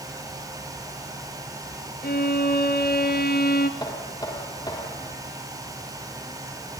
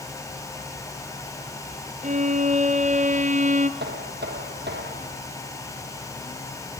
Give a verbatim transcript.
(no speech)